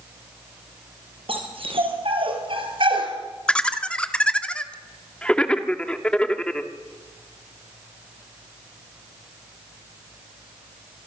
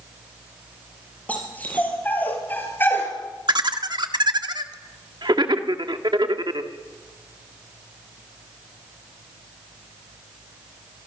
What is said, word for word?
(no speech)